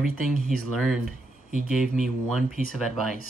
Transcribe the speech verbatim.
Everything he's learned, he gave me one piece of advice.